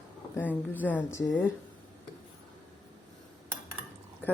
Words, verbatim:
Ben güzelce